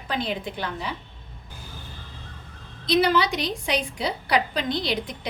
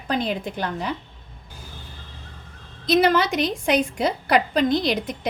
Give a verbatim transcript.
பண்ணி எடுத்துக்கலாங்க. இந்த மாதிரி சைஸ்க்கு கட் பண்ணி எடுத்துக்கிட்டேன்.